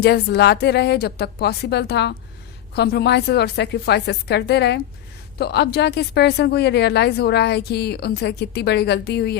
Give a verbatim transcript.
जैसे लाते रहे जब तक पॉसिबल था, कॉम्प्रोमाइजेस और सेक्रीफाइसेस करते रहे। तो अब जाके इस पर्सन को ये रियलाइज हो रहा है कि उनसे कितनी बड़ी गलती हुई है।